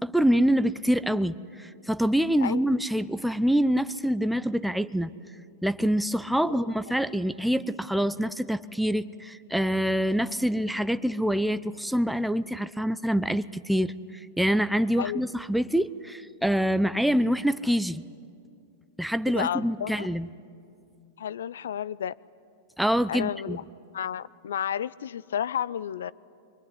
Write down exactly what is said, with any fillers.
أكبر مننا بكتير أوي، فطبيعي إن هُم مش هيبقوا فاهمين نفس الدماغ بتاعتنا، لكن الصحاب هُم فعلًا يعني هي بتبقى خلاص نفس تفكيرِك، آآ، نفس الحاجات الهوايات، وخصوصًا بقى لو أنتِ عارفاها مثلًا بقى لِك كتير، يعني أنا عندي واحدة أيوه. صاحبتي آآ، معايا من وإحنا في كي جي لحد دلوقتي يا الله! بنتكلم. حلو الحوار ده. آه أنا جدًا. ما ما ما عرفتش الصراحة أعمل